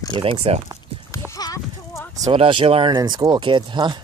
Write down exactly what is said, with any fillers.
You think so? You have to walk. So what else you learn in school, kid, huh?